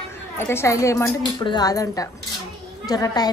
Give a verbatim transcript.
అయితే శైలి ఏమంటుంది ఇప్పుడు కాదంట, జర టైం